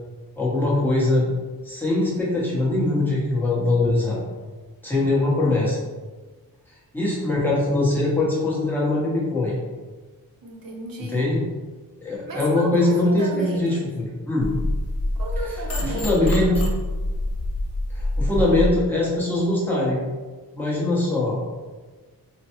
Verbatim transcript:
alguma coisa sem expectativa nenhuma de aquilo va valorizar, sem nenhuma promessa. Isso no mercado financeiro pode ser considerado uma meme coin, Entendi. entende? É é Mas uma qual que é coisa o que não tem expectativa de fundamento? futuro. Hum. Qual que é o O fundamento? fundamento o fundamento é as pessoas gostarem. Imagina só